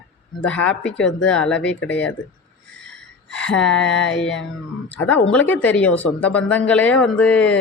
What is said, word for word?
இந்த ஹாப்பிக்கு வந்து அளவே கிடையாது. அதான் உங்களுக்கே தெரியும், சொந்த பந்தங்களே வந்து